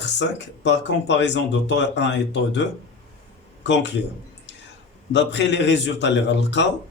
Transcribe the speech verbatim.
cinq, par comparaison de taux un et taux deux, conclure. D'après les résultats, les